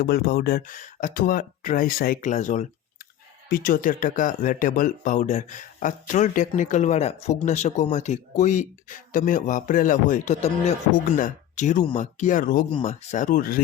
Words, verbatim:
Wettable powder અથવા ટ્રાયસાયક્લાઝોલ, પિચોતેર ટકા wettable powder. આ ત્રણ ટેકનિકલવાળા ફૂગનાશકોમાંથી કોઈ તમે વાપરેલા હોય તો તમને ફૂગના જીરુમાં કયા રોગમાં સારું